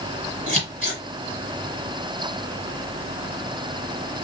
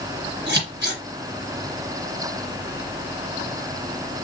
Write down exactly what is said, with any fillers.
(no speech)